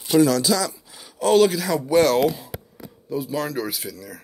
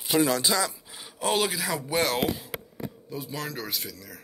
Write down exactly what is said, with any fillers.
Put it on top. Oh, look at how well those barn doors fit in there.